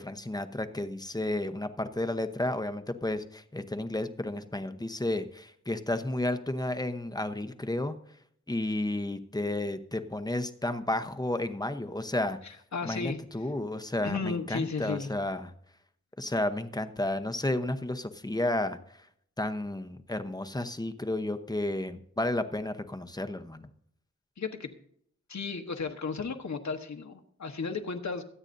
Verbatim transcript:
Frank Sinatra que dice una parte de la letra, obviamente pues está en inglés, pero en español dice que estás muy alto en, a- en abril, creo, y te, te pones tan bajo en mayo. O sea, Ah, imagínate sí. tú, o sea, me Sí, sí, encanta, o sí. sea, o sea, me encanta, no sé, una filosofía tan hermosa así, creo yo que vale la pena reconocerlo, hermano. Fíjate que sí, o sea, reconocerlo como tal, sí, ¿no? Al final de cuentas,